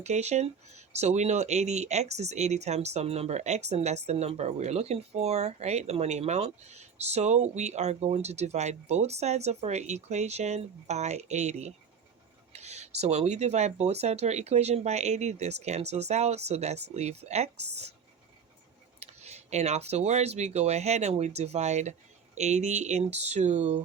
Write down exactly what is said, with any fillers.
multiplication. So we know eighty x is eighty times some number x, and that's the number we're looking for, right? The money amount. So we are going to divide both sides of our equation by eighty. So when we divide both sides of our equation by eighty, this cancels out. So that's leave x. And afterwards, we go ahead and we divide eighty into